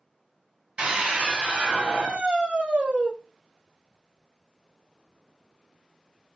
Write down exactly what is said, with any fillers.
(no speech)